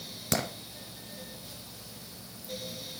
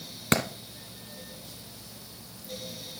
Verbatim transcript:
(no speech)